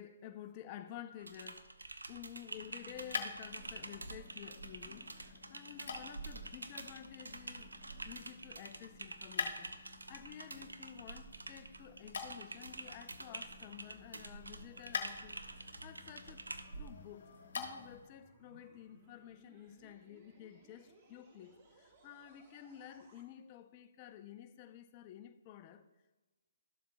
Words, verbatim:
about the advantages in every day because of the website we are using. And one of the big advantages is easy to access information. Earlier, if we wanted to information, we had to ask someone or uh, visit an office or search it through books. Now websites provide the information instantly with a just few clicks. Uh, we can learn any topic or any service or any product